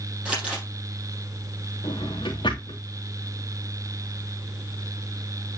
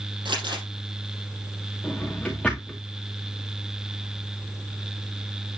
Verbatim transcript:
(no speech)